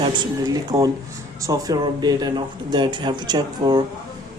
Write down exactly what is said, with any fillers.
have to simply click on software update, and after that you have to check for